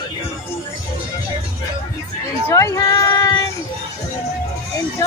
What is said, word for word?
Enjoy, Han! Enjoy!